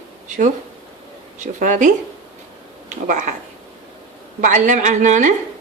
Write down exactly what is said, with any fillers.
شوف شوف هذه وضع هذه، ضع اللمعة هنا